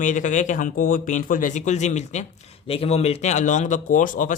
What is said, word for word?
में ये देखा गया कि हमको वो पेनफुल वेसिकल्स ही मिलते हैं, लेकिन वो मिलते हैं along the course of a